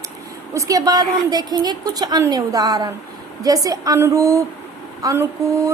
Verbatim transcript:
उसके बाद हम देखेंगे कुछ अन्य उदाहरण, जैसे अनुरूप, अनुकूल,